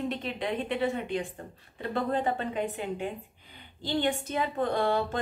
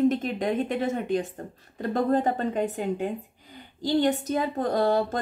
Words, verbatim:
Indicator हे त्याच्यासाठी असतं. तर बघूयात आपण काही sentence. In S T R